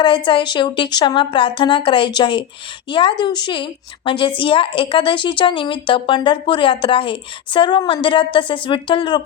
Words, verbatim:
करायचं आहे, शेवटी क्षमा प्रार्थना करायची आहे. या दिवशी म्हणजेच या एकादशीच्या निमित्त पंढरपूर यात्रा आहे. सर्व मंदिरात तसेच विठ्ठल